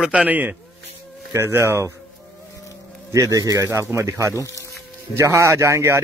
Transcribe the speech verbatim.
पड़ता नहीं है। गजब। ये देखिए गाइस, आपको मैं दिखा दूं, जहां जाएंगे